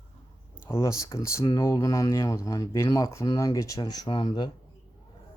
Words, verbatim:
Allah sıkıntısının ne olduğunu anlayamadım. Hani benim aklımdan geçen şu anda